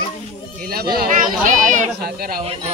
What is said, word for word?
खाकर आवडते